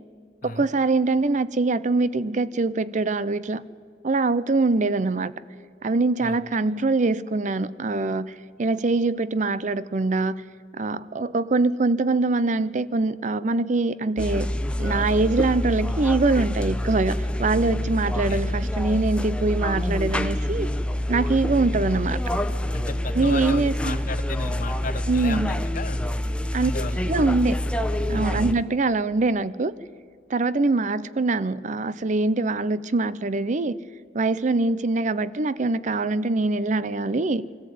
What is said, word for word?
హ్మ్. ఒక్కోసారేంటంటే నా చెయ్యి ఆటోమేటిక్‌గా చూపెట్టడాలు ఇట్లా అలా అవుతూ ఉండేదన్నమాట. అవి నేను చాలా ఓకే. కంట్రోల్ జేసుకున్నాను. ఆహ్, ఇలా చెయ్యి చూపెట్టి మాట్లాడకుండా ఆహ్, ఒ కొన్ని కొంత కొంతమందంటే కొన్ ఆహ్, మనకి అంటే నా ఏజ్ లాంటోళ్ళకి ఈగోలుంటాయి ఎక్కువగా. వాళ్ళే వచ్చి మాట్లాడాలి ఫస్ట్ నేనేంటి పోయి మాట్లాడేదనేసి నాకు ఈగో ఉంటదన్నమాట. అంటే పెద్దవాళ్ళు నేనేం వచ్చి చేస్ మాట్లాడితే నువ్వు మాట్లాడొద్దులే హ్మ్. అన్నట్టుగా అన్నట్టుగా ఉండే. అవును. అన్నట్టుగా అలా ఉండే నాకు. తర్వాత నేను మార్చుకున్నాను. ఆహ్, అసలేంటి వాళ్ళొచ్చి మాట్లాడేది, వయసులో నేను చిన్న గాబట్టి నాకేమన్నా కావాలంటే నేనెళ్లి అడగాలి.